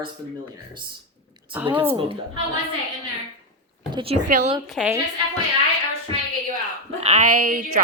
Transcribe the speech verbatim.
for millionaires. So they oh. could smoke them. How was it in there? Did you feel okay? Just F Y I, I was trying to get you out. I dropped.